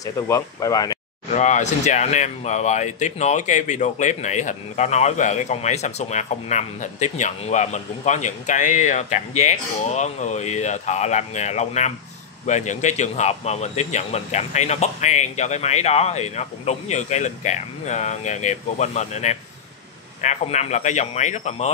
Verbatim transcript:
sẽ tư vấn. Bye bye anh em. Rồi, xin chào anh em. Và tiếp nối cái video clip nãy Thịnh có nói về cái con máy Samsung A không năm Thịnh tiếp nhận, và mình cũng có những cái cảm giác của người thợ làm nghề lâu năm về những cái trường hợp mà mình tiếp nhận mình cảm thấy nó bất an cho cái máy đó, thì nó cũng đúng như cái linh cảm nghề nghiệp của bên mình anh em. A không năm là cái dòng máy rất là mới.